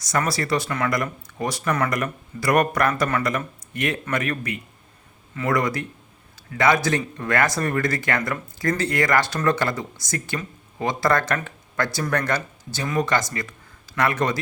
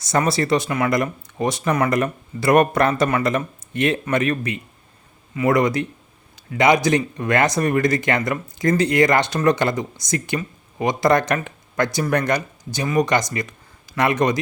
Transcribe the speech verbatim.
సమశీతోష్ణ మండలం, ఉష్ణ మండలం, ధ్రువ ప్రాంత మండలం ఏ మరియు బి. మూడవది డార్జిలింగ్ వేసవి విడిది కేంద్రం క్రింది ఏ రాష్ట్రంలో కలదు? సిక్కిం, ఉత్తరాఖండ్, పశ్చిమ బెంగాల్, జమ్మూ కాశ్మీర్. నాలుగవది